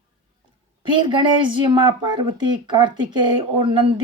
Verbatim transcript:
फिर गणेश जी, माँ पार्वती, कार्तिकेय और नंदी